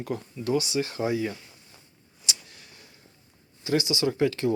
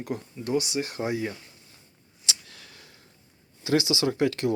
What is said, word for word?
досихає. триста сорок п'ять кіло.